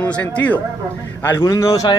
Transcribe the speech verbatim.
un sentido. Algunos no saben